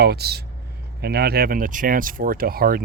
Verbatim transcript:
and not having the chance for it to harden.